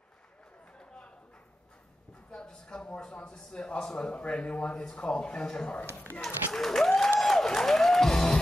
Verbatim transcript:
We've got just a couple more songs. This is also a brand new one. It's called Pound Your Heart.